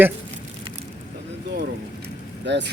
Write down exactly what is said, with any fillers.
Та недорого. десять.